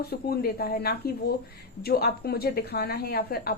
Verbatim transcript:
सुकून देता है, ना कि वो जो आपको मुझे दिखाना है या फिर आप